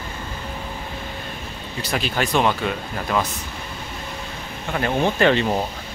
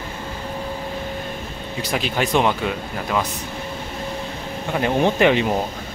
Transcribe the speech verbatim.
行き先回送幕になってます。なんかね、思ったよりも